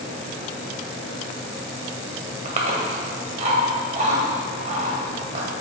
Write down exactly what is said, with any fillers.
(no speech)